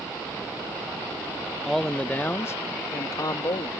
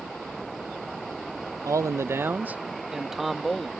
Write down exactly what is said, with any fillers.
all in the Downs and Palm Bowling.